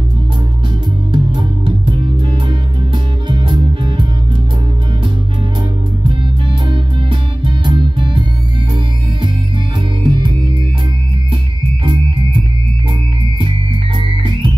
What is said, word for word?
(no speech)